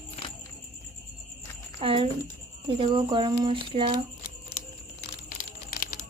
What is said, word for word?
আর দিয়ে দেবো গরম মশলা,